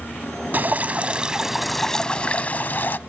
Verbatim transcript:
(no speech)